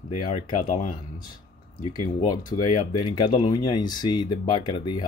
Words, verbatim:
They are Catalans. You can walk today up there in Catalonia and see the Bacardí